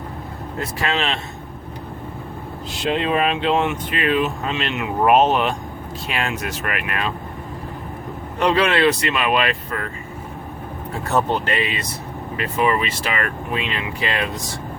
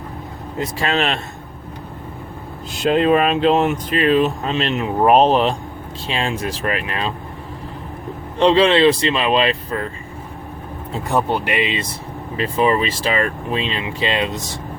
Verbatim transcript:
just kind of show you where I'm going through. I'm in Rolla, Kansas right now. I'm going to go see my wife for a couple days before we start weaning calves.